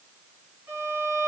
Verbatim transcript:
(no speech)